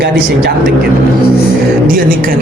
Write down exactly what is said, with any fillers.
gadis yang cantik gitu. Dia nikah